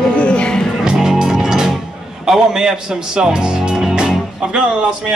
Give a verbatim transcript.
I want me have some songs. I've got lost me